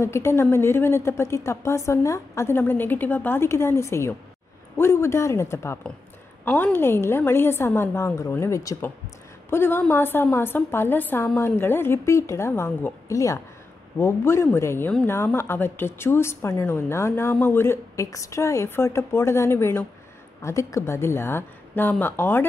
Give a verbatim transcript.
அவங்கக்கிட்ட நம்ம நிறுவனத்தை பற்றி தப்பாக சொன்னால் அது நம்மளை நெகட்டிவாக பாதிக்கதானே செய்யும். ஒரு உதாரணத்தை பார்ப்போம். ஆன்லைனில் மளிகை சாமான் வாங்குகிறோன்னு வச்சுப்போம். பொதுவாக மாதம் மாதம் பல சாமான்களை ரிப்பீட்டடாக வாங்குவோம் இல்லையா? ஒவ்வொரு முறையும் நாம் அவற்றை சூஸ் பண்ணணுன்னா நாம் ஒரு எக்ஸ்ட்ரா எஃபர்ட்டை போட தானே வேணும். அதுக்கு பதிலாக நாம் ஆர்டர்